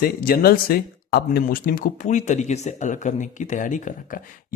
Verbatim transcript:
General से आपने मुस्लिम को पूरी तरीके से अलग करने की तैयारी कर रखा है।